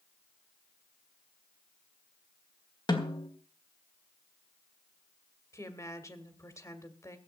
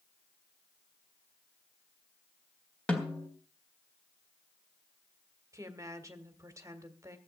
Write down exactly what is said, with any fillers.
She imagined and pretended things.